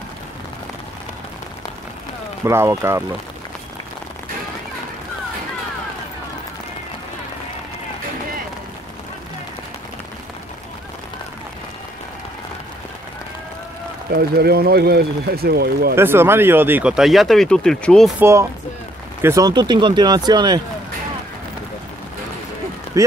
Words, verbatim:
Bravo Carlo. Eh, ce l'abbiamo noi come se vuoi, guarda. Adesso domani glielo dico, tagliatevi tutto il ciuffo, che sono tutti in continuazione.